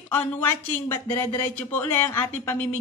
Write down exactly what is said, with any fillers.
on watching, but dire-diretso po ulit ang ating pamimigay